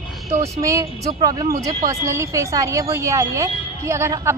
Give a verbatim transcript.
तो उसमें जो प्रॉब्लम मुझे पर्सनली फेस आ रही है वो ये आ रही है कि अगर अब